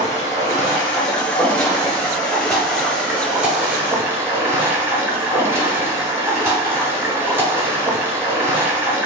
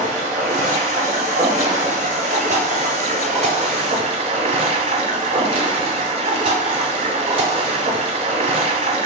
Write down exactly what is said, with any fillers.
(no speech)